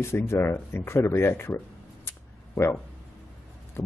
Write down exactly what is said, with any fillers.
These things are incredibly accurate. Well,